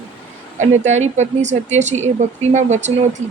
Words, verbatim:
અને તારી પત્ની સત્ય છે એ ભક્તિમાં વચનોથી